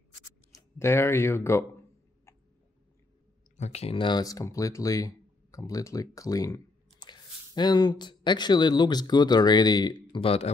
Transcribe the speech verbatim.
There you go. Okay, now it's completely, completely clean. And actually it looks good already, but I